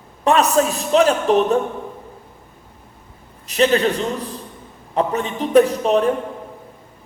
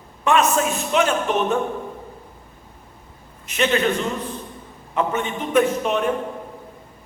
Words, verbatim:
Passa a história toda, chega Jesus, a plenitude da história,